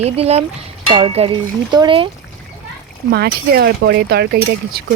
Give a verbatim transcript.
দিয়ে দিলাম তরকারির ভিতরে। মাছ দেওয়ার পরে তরকারিটা কিছু